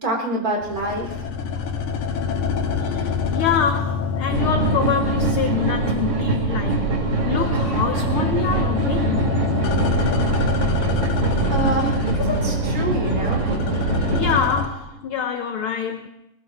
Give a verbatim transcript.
talking about life. Yeah, and you'll probably say nothing deep like, look how small we are, okay? Uh, because it's true, you know. Yeah, yeah, you're right.